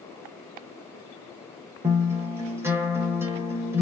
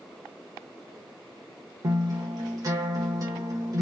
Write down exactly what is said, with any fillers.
(no speech)